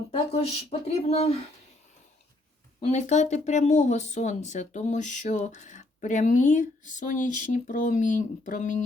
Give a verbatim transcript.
Також потрібно уникати прямого сонця, тому що прямі сонячні промінь, проміння